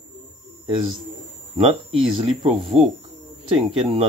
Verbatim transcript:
is not easily provoked, thinking not